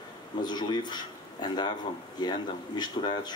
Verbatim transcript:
mas os livros andavam e andam misturados